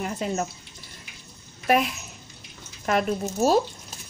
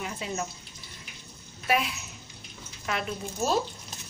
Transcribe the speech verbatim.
setengah sendok teh kaldu bubuk,